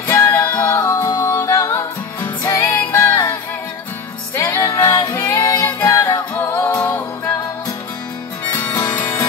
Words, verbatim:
gotta hold on, take my hand, I'm standing right here, you gotta hold on.